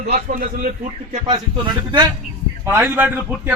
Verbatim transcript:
దోషపల్లి పూర్తి కెపాసిటీతో నడిపితే మన ఐదు బ్యాటరీలు పూర్తి